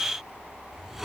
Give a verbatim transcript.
(no speech)